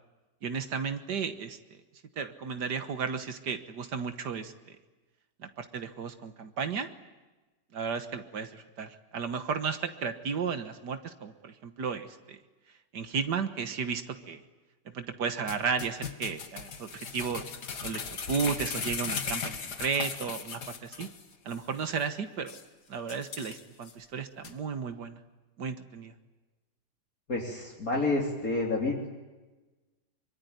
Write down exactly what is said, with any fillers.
Y honestamente, este, sí te recomendaría jugarlo si es que te gusta mucho este, la parte de juegos con campaña. La verdad es que lo puedes disfrutar. A lo mejor no es tan creativo en las muertes como por ejemplo este, en Hitman, que sí he visto que de repente puedes agarrar y hacer que a tu objetivo lo electrocutes o llegue a una trampa en concreto, una parte así. A lo mejor no será así, pero la verdad es que la, en cuanto a historia está muy muy buena, muy entretenida. Pues vale, este, David,